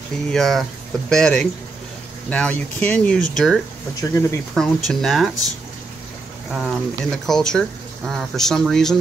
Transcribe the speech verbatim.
the, uh, the bedding. Now you can use dirt, but you're going to be prone to gnats um, in the culture uh, for some reason.